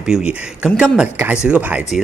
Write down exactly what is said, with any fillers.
標誌。咁今日介紹呢個牌子咧，